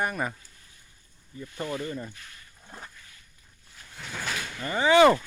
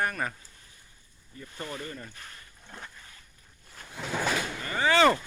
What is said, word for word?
างนะเหยียบท่อด้วยนะอ้าว